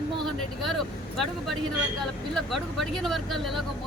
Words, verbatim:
జగన్మోహన్ రెడ్డి గారు బడుగు బడిగిన వర్గాల పిల్ల బడుగు బడిగిన వర్గాలు ఎలాగో